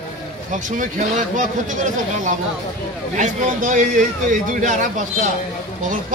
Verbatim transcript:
সবসময় খেয়াল রাখবা, ক্ষতি করে চলবে লাভ। এই তো এই দুইটা আর পাঁচটা